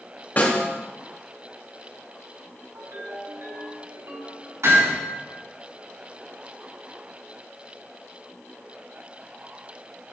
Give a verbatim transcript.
(no speech)